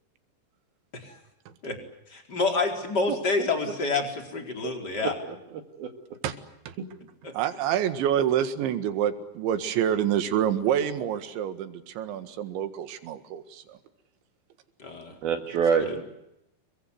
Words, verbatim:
Most days I would say absolutely, yeah. I, I enjoy listening to what, what's shared in this room way more so than to turn on some local schmokel. So. Uh, That's right.